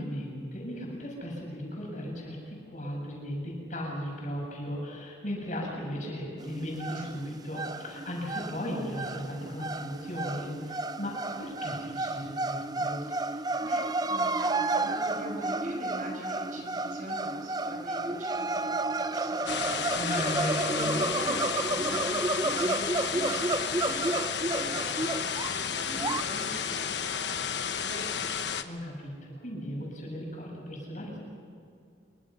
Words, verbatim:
Mi capita spesso di ricordare certi quadri nei dettagli proprio, mentre altri invece li dimentico subito, anche se poi li ho osservati con attenzione. Ma perché succede questo? Ma questo è un motivo di immagini che ci funzionano sicuramente. Ho capito, quindi emozione e ricordo personale